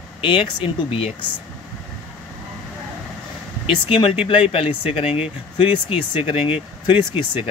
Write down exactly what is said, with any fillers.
ए x into B x, इसकी multiply पहले इससे करेंगे, फिर इसकी इससे करेंगे, फिर इसकी इससे करेंगे।